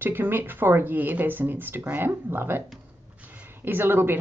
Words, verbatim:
To commit for a year, there's an Instagram, love it, is a little bit